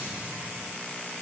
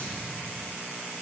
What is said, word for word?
(no speech)